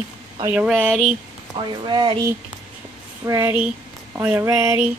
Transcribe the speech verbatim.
Are you ready? Are you ready? Ready? Are you ready?